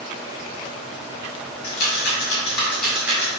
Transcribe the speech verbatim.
(no speech)